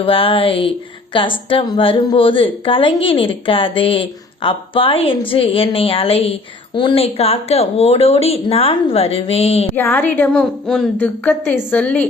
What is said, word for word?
வாய். கஷ்டம் வரும்போது கலங்கி நிற்காதே. அப்பா என்று என்னை அலை. உன்னை காக்க ஓடோடி நான் வருவேன். யாரிடமும் உன் துக்கத்தை சொல்லி